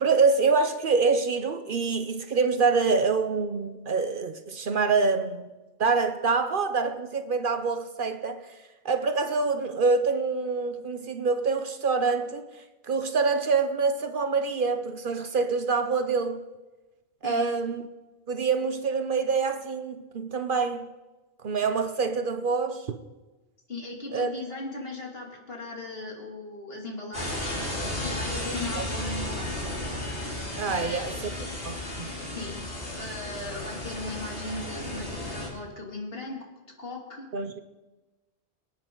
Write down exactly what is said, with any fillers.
Eu acho que é giro e, e se queremos dar a, a um, a, chamar a, dar a, da avó, dar a conhecer que vem da avó a receita. Por acaso eu, eu tenho um conhecido meu que tem um restaurante, que o restaurante chama-se Avó Maria, porque são as receitas da avó dele. Um, podíamos ter uma ideia assim também, como é uma receita da avós. Sim, a equipa de design também já está a preparar uh, o, as embalagens. Ah, é, isso é muito bom. Sim, uh, vai ter uma imagem de cabelinho branco, de coque.